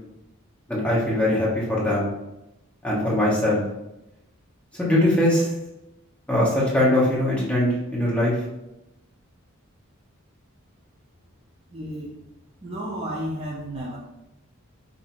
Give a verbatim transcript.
then I feel very happy for them and for myself. So did you face uh, such kind of you know incident in your life? Eh, no, I have never.